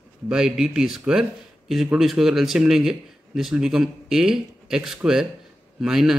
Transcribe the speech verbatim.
by D T square is equal to, इसको अगर LCM लेंगे this will become a x square minus